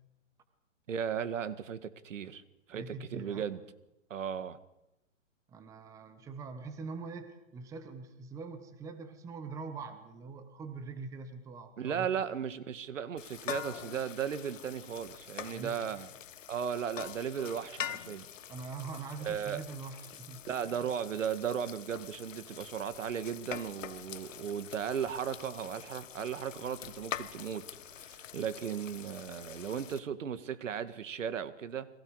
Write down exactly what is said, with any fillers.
يا لا، انت فايتك كتير، فايتك فايتني كتير كتير ها. بجد. اه. انا بشوفها بحس ان هم ايه اللي في سباق في سباق الموتوسيكلات ده، بحس ان هم بيضربوا بعض، اللي هو خد بالرجل كده عشان تقع لا بيقعدوا. لا، مش مش سباق موتوسيكلات، اصل ده ده ليفل تاني خالص، فاهمني يعني ده. اه لا لا، ده ليفل الوحش حرفيا. انا انا عايز اخش الليفل الوحش. لا ده رعب، ده ده رعب بجد، عشان دي بتبقى سرعات عالية جدا و... وانت اقل حركة او اقل حركة اقل حركة غلط انت ممكن تموت. لكن آه، لو انت سوقت موتوسيكل عادي في الشارع وكده